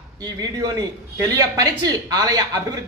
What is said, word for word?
ఈ వీడియోని తెలియపరిచి ఆలయ అభివృద్ధి